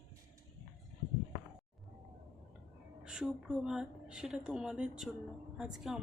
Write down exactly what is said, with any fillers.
সুপ্রভাত, সেটা তোমাদের জন্য। আজকে